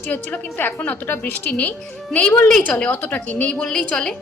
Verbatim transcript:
বৃষ্টি হচ্ছিল, কিন্তু এখন অতটা বৃষ্টি নেই, নেই বললেই চলে, অতটা কি নেই বললেই চলে।